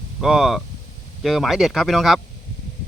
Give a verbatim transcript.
ก็เจอหมายเด็ดครับพี่น้องครับ